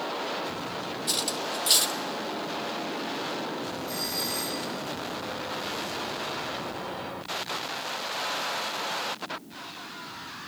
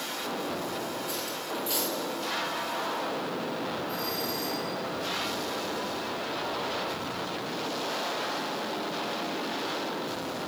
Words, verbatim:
(no speech)